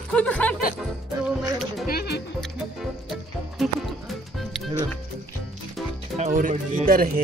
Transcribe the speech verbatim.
खुद खाते तो वो मेरे को और इधर है।